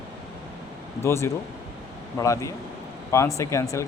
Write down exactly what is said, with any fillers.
दो ज़ीरो बढ़ा दिए, पाँच से कैंसिल